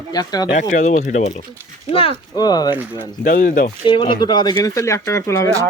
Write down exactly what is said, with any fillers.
এক টাকা এক টাকা দেবো সেটা বলো না ও দাও দাও এই বলো দু টাকা দিয়ে কিনিস তাহলে এক টাকা তোলা হবে না